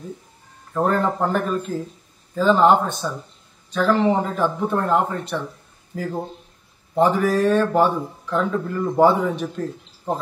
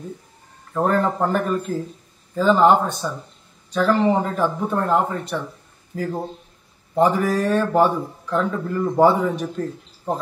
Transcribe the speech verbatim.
ఎవరైనా పండగలకి ఏదైనా ఆఫర్ ఇస్తారు. జగన్మోహన్ రెడ్డి అద్భుతమైన ఆఫర్ ఇచ్చారు. మీకు బాదుడే బాదు, కరెంటు బిల్లులు బాదుడు అని చెప్పి ఒక